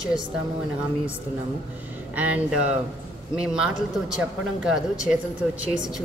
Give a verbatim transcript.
చేస్తాము అని హామీ ఇస్తున్నాము. అండ్ మేము మాటలతో చెప్పడం కాదు, చేతులతో చేసి